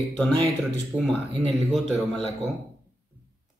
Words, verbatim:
το νάιτρο της σπούμα είναι λιγότερο μαλακό.